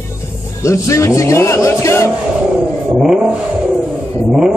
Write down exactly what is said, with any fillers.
Let's see what you got. Let's go.